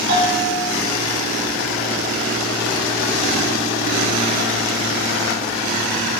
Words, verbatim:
(no speech)